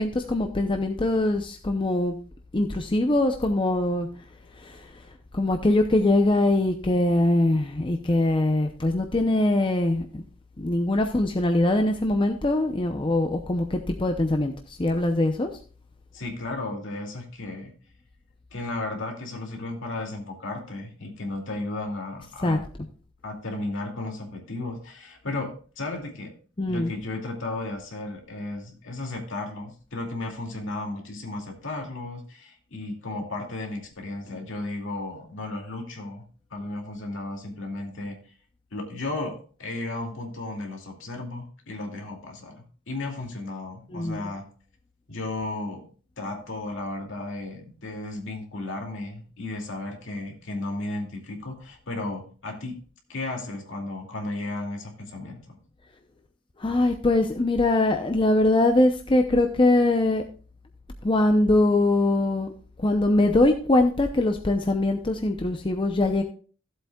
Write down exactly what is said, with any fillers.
pensamientos como pensamientos como intrusivos, como, como aquello que llega y que, y que pues no tiene ninguna funcionalidad en ese momento, y- o, o como qué tipo de pensamientos. ¿Si hablas de esos? Sí, claro, de esas que, que la verdad que solo sirven para desenfocarte y que no te ayudan a, a- Exacto. a terminar con los objetivos. Pero, ¿sabes de qué? Lo Mm, que yo he tratado de hacer es, es aceptarlos. Creo que me ha funcionado muchísimo aceptarlos y como parte de mi experiencia, yo digo, no los lucho. A mí me ha funcionado simplemente, lo- yo he llegado a un punto donde los observo y los dejo pasar. Y me ha funcionado. O mm, sea... Yo trato, la verdad, de, de desvincularme y de saber que, que no me identifico, pero a ti, ¿qué haces cuando, cuando llegan esos pensamientos? Ay, pues mira, la verdad es que creo que cuando, cuando me doy cuenta que los pensamientos intrusivos ya llegan